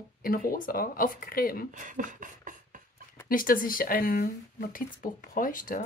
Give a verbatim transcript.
in rosa auf Creme. Nicht, dass ich ein Notizbuch bräuchte.